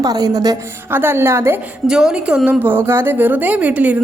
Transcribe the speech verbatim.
പറയുന്നത്. അതല്ലാതെ ജോലിക്കൊന്നും പോകാതെ വെറുതെ വീട്ടിലിരുന്ന്